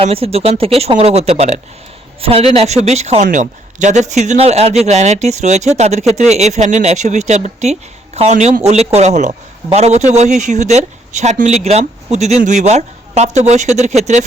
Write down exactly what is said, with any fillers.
ফার্মেসির দোকান থেকে সংগ্রহ করতে পারেন। ফ্যানডিন একশো বিশ খাওয়ার নিয়ম। যাদের সিজনাল অ্যালার্জিক রাইনাইটিস রয়েছে তাদের ক্ষেত্রে এই ফ্যানডিন একশো বিশ ট্যাবলেটটি খাওয়ার নিয়ম উল্লেখ করা হলো। বারো বছর বয়সী শিশুদের ষাট মিলিগ্রাম প্রতিদিন দুইবার, প্রাপ্তবয়স্কদের ক্ষেত্রে